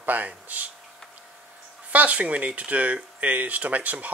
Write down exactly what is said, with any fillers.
bands. First thing we need to do is to make some